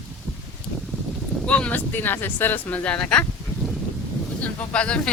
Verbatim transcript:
બહુ મસ્તી ના છે, સરસ મજાના કા પપ્પા તમે